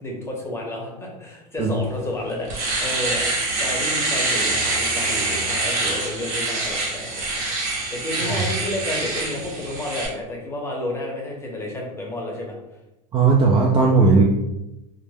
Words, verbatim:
หนึ่งทศวรรษแล้วจะสองทศวรรษแล้วนะเออการที่การอยู่การอยู่ท้ายเดี๋ยวเรื่องนี้มันจะแต่เกมที่แรกที่เล่นกันเดี๋ยวเป็นพวกโปเกมอนแหละแต่คิดว่าวาโลน่าไม่ใช่เจเนอเรชันโปเกมอนแล้วใช่ไหมอ๋อแต่ว่าตอนผม